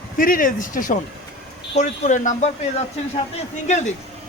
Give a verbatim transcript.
Free registration. ফরিদপুরের number পেয়ে যাচ্ছেন, সাথে সিঙ্গেল ডিস্ক